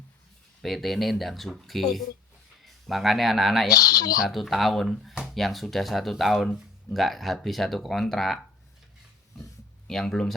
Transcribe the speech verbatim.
P T-ne ndang sugih. Makanya anak-anak yang satu tahun, yang sudah satu tahun nggak habis satu kontrak, yang belum